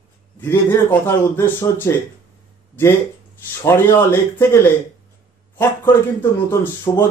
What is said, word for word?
ধীরে ধীরে কথার উদ্দেশ্য হচ্ছে যে স্বরে অ লিখতে গেলে ফট করে কিন্তু নতুন শুভ